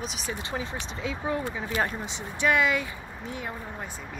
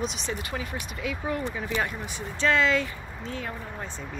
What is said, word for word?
We'll just say the twenty-first of April. We're going to be out here most of the day. Me, I don't know why I say we.